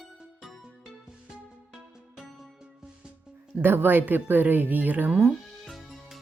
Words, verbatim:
Давайте перевіримо.